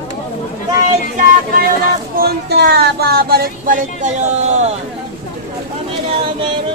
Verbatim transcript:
Kahit saan kayo nagpunta, babalik-balik kayo. Kami na meron.